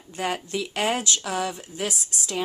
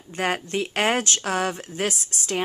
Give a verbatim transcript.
that the edge of this stand